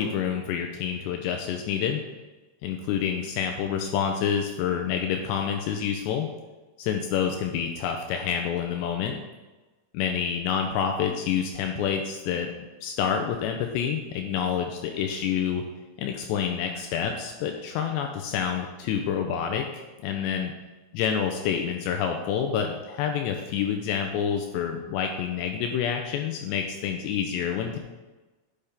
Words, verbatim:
leave room for your team to adjust as needed. Including sample responses for negative comments is useful, since those can be tough to handle in the moment. Many nonprofits use templates that start with empathy, acknowledge the issue, and explain next steps, but try not to sound too robotic. And then general statements are helpful, but having a few examples for likely negative reactions makes things easier when